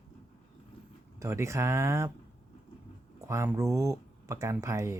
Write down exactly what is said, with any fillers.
สวัสดีครับความรู้ประกันภัย